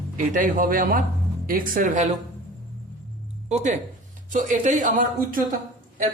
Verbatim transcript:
এটাই হবে আমার এক্স এর ভ্যালু। ওকে, সো এটাই আমার উচ্চতা।